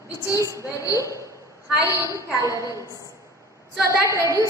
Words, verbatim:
which is very high in calories. So that reduces